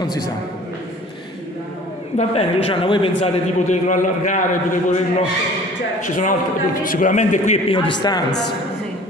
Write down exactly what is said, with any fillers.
Non si sa. Va bene, Luciana, voi pensate di poterlo allargare, di poterlo... Ci sono altre... Sicuramente qui è pieno di stanze.